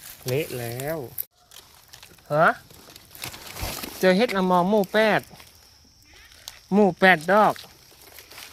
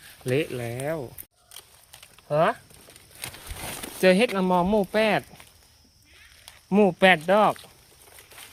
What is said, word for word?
เละแล้วฮะเจอเฮ็ดละมอหมู่แปดหมู่แปดดอก